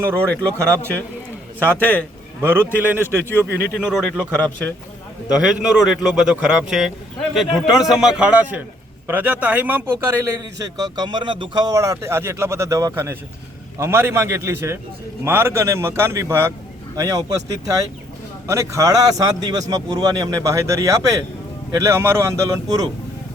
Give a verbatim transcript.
Road એટલો ખરાબ છે, સાથે ભરૂચથી લઈને સ્ટેચ્યુ ઓફ યુનિટીનો રોડ એટલો ખરાબ છે, દહેજનો રોડ એટલો બધો ખરાબ છે કે ઘૂંટણસમા ખાડા છે. પ્રજા તાહીમામ પોકારી લઈ રહી છે, કમરના દુખાવાવાળા આજે એટલા બધા દવાખાને છે. અમારી માંગ એટલી છે, માર્ગ અને મકાન વિભાગ અહીંયા ઉપસ્થિત થાય અને ખાડા સાત દિવસમાં પૂરવાની અમને બાહેધરી આપે એટલે અમારું આંદોલન પૂરું.